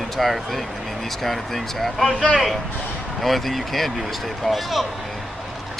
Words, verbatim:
The entire thing. I mean, these kind of things happen. And, uh, the only thing you can do is stay positive.